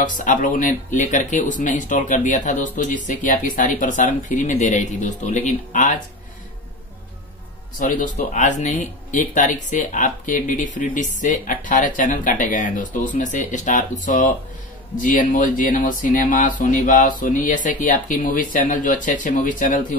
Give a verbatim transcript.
आप लोगों ने लेकर के उसमें इंस्टॉल कर दिया था दोस्तों, जिससे कि आपकी सारी प्रसारण फ्री में दे रही थी दोस्तों। लेकिन आज सॉरी दोस्तों आज नहीं, एक तारीख से आपके डीडी फ्री डिश से अठारह चैनल काटे गए हैं दोस्तों। उसमें से स्टार उत्सव, जी अनमोल, जी अनमोल सिनेमा, सोनी बाव, सोनी, जैसे कि आपकी मूवीज चैनल जो अच्छे अच्छे मूवीज चैनल थी